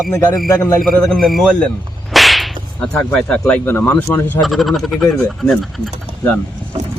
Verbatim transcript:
আপনি গাড়িতে দেখেন লাইল পাতা দেখেন নেন মোবাইল নেন। থাক ভাই থাক, লাগবে না, মানুষ মানুষের সাহায্য করবে না তো কে করবে, নেন যান।